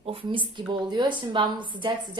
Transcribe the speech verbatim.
Of mis gibi oluyor. Şimdi ben bunu sıcak sıcak